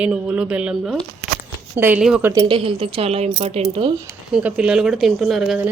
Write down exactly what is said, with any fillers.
నువ్వులు బెల్లంలో డైలీ ఒకటి తింటే హెల్త్కి చాలా ఇంపార్టెంట్. ఇంకా పిల్లలు కూడా తింటున్నారు కదా